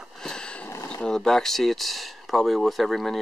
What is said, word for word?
So the back seats, probably with every mini